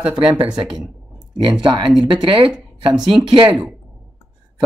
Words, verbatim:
فريم بير سكند، لان كان عندي البت ريت خمسين كيلو.